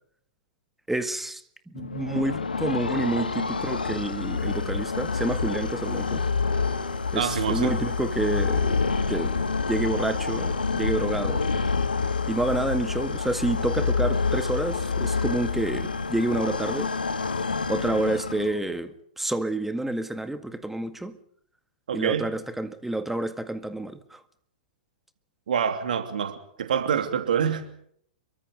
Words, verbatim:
Es muy común y muy típico que el, el vocalista, se llama Julián Casablanca, Ah, es, Simón, es sí. muy típico que, que llegue borracho, llegue drogado y no haga nada en el show. O sea, si toca tocar tres horas, es común que llegue una hora tarde, otra hora esté sobreviviendo en el escenario porque toma mucho y Ok. la otra hora está, canta- y la otra hora está cantando mal. Wow, no, pues no. Qué falta de respeto, ¿eh?